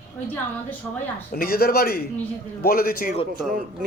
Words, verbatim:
ওই যে আমাদের সবাই আসে নিজেদের বাড়ি নিজেদের বলে দিচ্ছি কি করতে হবে।